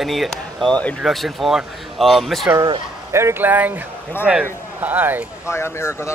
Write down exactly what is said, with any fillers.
Any uh, introduction for uh, Mister Eric Lang himself? Hi. Hi. Hi, I'm Eric.